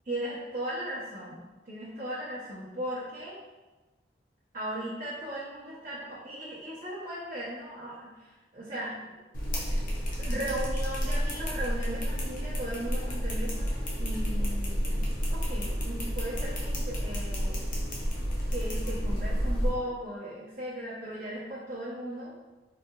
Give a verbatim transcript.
Tienes toda la razón, tienes toda la razón, porque ahorita todo el mundo está como, y, y eso lo puedes ver, ¿no? Ah, o sea, reunión de amigos, reunión de familia, todo el mundo con teléfono y, ok, y puede ser que, eh, que se converse un poco, etcétera, pero ya después todo el mundo